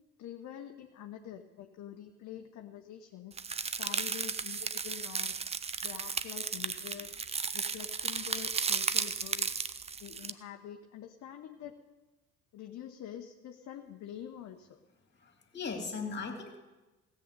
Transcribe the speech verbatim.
Trivial in another, like uh, replayed conversations, carry those invisible norms. They act like mirrors, reflecting the social world we inhabit. Understanding that reduces the self blame also. Yes, and I think